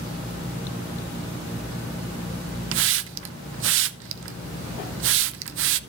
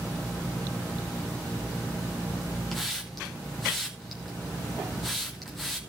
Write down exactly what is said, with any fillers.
(no speech)